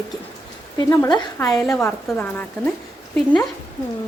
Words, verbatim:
വയ്ക്കും. പിന്നെ നമ്മൾ അയല വറുത്തതാണ് ആക്കുന്നത്. പിന്നെ